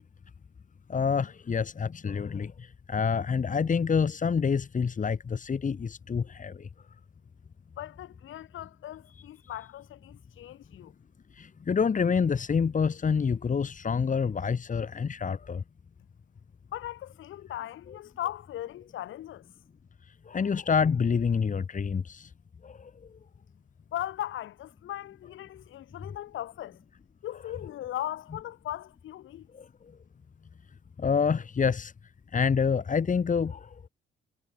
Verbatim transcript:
Uh, yes, absolutely. Uh, and I think uh, some days feels like the city is too heavy. But the real truth is, these macro cities change you. You don't remain the same person, you grow stronger, wiser, and sharper. But at the same time, you stop fearing challenges. And you start believing in your dreams. Well, the adjustment period is usually the toughest. You feel lost for the first few weeks. Uh, yes, and uh, I think uh,